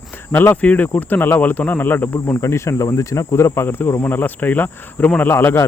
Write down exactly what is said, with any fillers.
நல்லா ஃபீடு கொடுத்து நல்லா வளர்த்தோன்னா நல்லா டபுள் போன் கண்டிஷனில் வந்துச்சுன்னா குதிரை பார்க்குறதுக்கு ரொம்ப நல்லா ஸ்டைலாக ரொம்ப நல்லா அழகாக